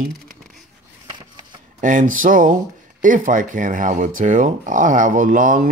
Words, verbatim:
And so, if I can't have a tail, I'll have a long